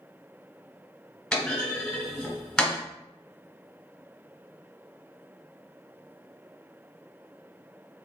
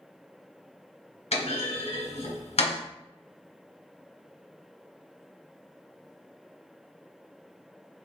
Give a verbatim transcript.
(no speech)